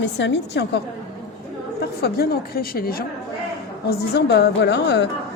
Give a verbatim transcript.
Mais c'est un mythe qui est encore parfois bien ancré chez les gens, en se disant, bah voilà, euh,